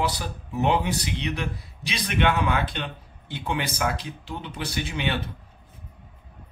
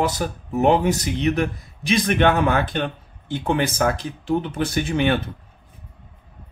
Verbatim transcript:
possa logo em seguida desligar a máquina e começar aqui todo o procedimento.